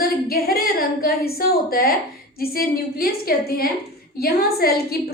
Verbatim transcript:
गहरे रंग का हिस्सा होता है जिसे न्यूक्लियस कहते हैं। यहाँ सेल की